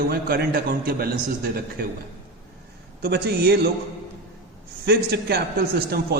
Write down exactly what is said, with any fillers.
हुए हैं, current account के बैलेंसेस दे रखे हुए हैं। तो बच्चे ये लोग फिक्स्ड कैपिटल सिस्टम फॉलो